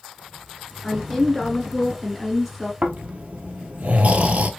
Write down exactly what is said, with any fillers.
I'm indomitable and unselfish.